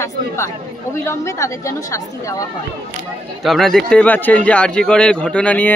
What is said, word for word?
শাস্তি পায়, অবিলম্বে তাদের যেন শাস্তি দেওয়া হয়। তো আপনারা দেখতেই পাচ্ছেন যে আরজি করের ঘটনা নিয়ে